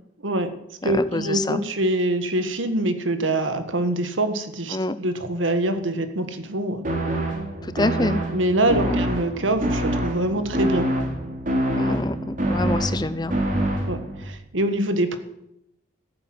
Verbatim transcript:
Ouais, parce même à que cause de quand quand ça. tu es tu es fine, mais que tu as quand même des formes, c'est difficile Mmh. de trouver ailleurs des vêtements qui te vont, heu Tout à fait. mais là, leur gamme Curve, je la trouve vraiment très bien. Mmh mh, mmh. Ouais, moi aussi j'aime bien. Ouais et au niveau des prix